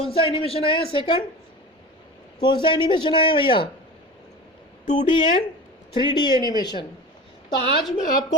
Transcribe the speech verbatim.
कौन सा एनिमेशन आया सेकंड, कौन सा एनिमेशन आया भैया, to D and three D animation. तो आज मैं आपको